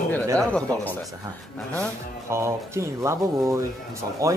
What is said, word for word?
Đây là rất là khổ. Ha. Họ chỉ là bố rồi, xong